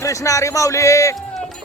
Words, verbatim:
Krishna Hari Mauli